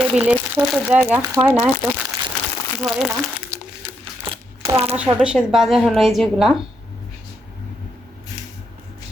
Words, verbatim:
টেবিলে ছোটো জায়গা হয় না, তো ধরে না। তো আমার সর্বশেষ বাজার হলো এই যেগুলা,